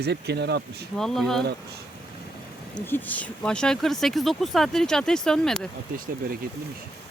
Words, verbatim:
Hep kenara atmış. Vallahi atmış. Hiç aşağı yukarı sekiz dokuz saattir hiç ateş sönmedi. Ateş de bereketliymiş.